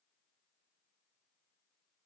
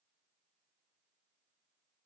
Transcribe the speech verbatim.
(no speech)